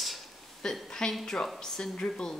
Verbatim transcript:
That paint drops and dribbles.